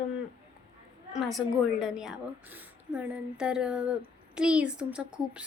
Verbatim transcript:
माझं गोल्डन यावं म्हणून. तर प्लीज तुमचा खूप